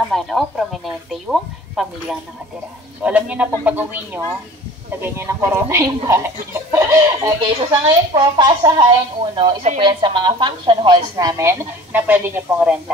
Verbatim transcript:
naman o prominente yung pamilyang nakatira. So, alam niyo na po pag-uwi nyo, lagyan niyo ng corona yung bahay niyo. Okay, so sa ngayon po, Casa Hayan Uno, isa po yan sa mga function halls namin na pwede niyo pong renta.